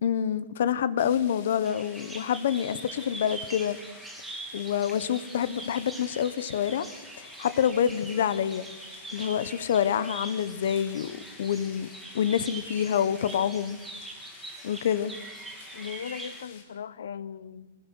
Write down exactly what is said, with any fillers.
امم فانا حابه قوي الموضوع ده، وحابه اني استكشف البلد كده و- واشوف. بحب بحب اتمشى قوي في الشوارع، حتى لو بلد جديده عليا، اللي هو اشوف شوارعها عامله ازاي، وال... والناس اللي فيها وطبعهم وكده. جميلة جدا بصراحة يعني.